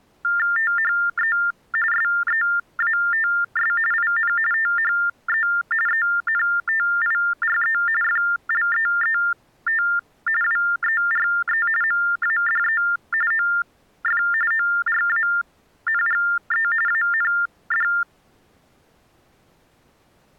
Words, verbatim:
(no speech)